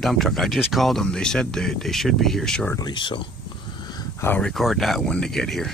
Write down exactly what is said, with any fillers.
Dump truck. I just called them. They said they, they should be here shortly, so I'll record that when they get here.